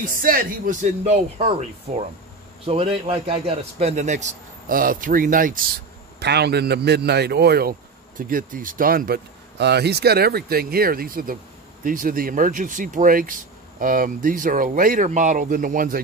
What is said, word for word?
He said he was in no hurry for him. So it ain't like I got to spend the next uh, three nights pounding the midnight oil to get these done. But uh, he's got everything here. These are the these are the emergency brakes. Um, these are a later model than the ones I